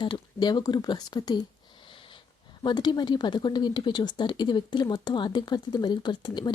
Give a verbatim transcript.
ఉంటారు. దేవగురు బృహస్పతి మొదటి మరియు పదకొండవ ఇంటిపై చూస్తారు. ఇది వ్యక్తుల మొత్తం ఆర్థిక పరిస్థితి మెరుగుపరుస్తుంది.